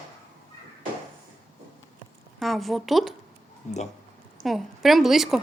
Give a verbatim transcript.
А, вот тут? Да. О, прям близько.